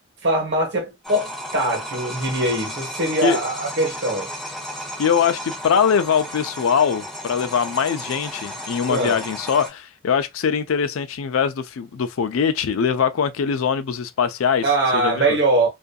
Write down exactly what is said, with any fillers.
farmácia portátil, eu diria isso. Seria e, a questão. E eu acho que para levar o pessoal, para levar mais gente em uma é. viagem só, eu acho que seria interessante, em vez do, do foguete, levar com aqueles ônibus espaciais. Ah, melhor.